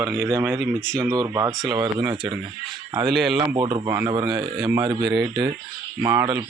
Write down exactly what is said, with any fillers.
பாருங்கள். இதே மாதிரி மிக்சி வந்து ஒரு பாக்ஸில் வருதுன்னு வச்சுடுங்க. அதிலே எல்லாம் போட்டிருப்போம். என்ன பாருங்கள், எம்ஆர்பி ரேட்டு, மாடல்